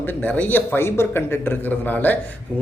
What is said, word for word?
வந்து நிறைய fibre content இருக்கிறதுனால